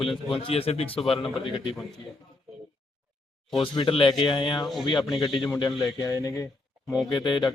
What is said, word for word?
Ambulance ਪਹੁੰਚੀ ਹੈ, ਸਿਰਫ ਇੱਕ ਸੌ ਬਾਰਾਂ ਨੰਬਰ ਦੀ ਗੱਡੀ ਪਹੁੰਚੀ ਹੈ। ਹਸਪੀਟਲ ਲੈ ਕੇ ਆਏ ਆ, ਉਹ ਵੀ ਆਪਣੀ ਗੱਡੀ 'ਚ ਮੁੰਡਿਆਂ ਨੂੰ ਲੈ ਕੇ ਆਏ ਨੇਗੇ। ਮੌਕੇ 'ਤੇ